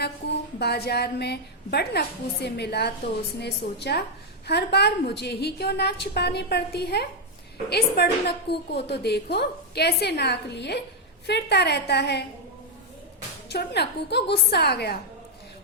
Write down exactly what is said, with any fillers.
नक्कू बाजार में बड़ नक्कू से मिला तो उसने सोचा, हर बार मुझे ही क्यों नाक छिपानी पड़ती है। इस बड़ नक्कू को तो देखो कैसे नाक लिए फिरता रहता है। छोटे नक्कू को गुस्सा आ गया।